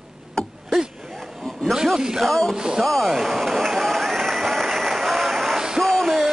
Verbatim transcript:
Just outside.